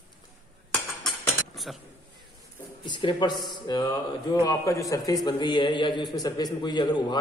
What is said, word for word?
sir scrapers जो आपका जो सरफेस बन गई है या जो इसमें सरफेस में कोई अगर उभार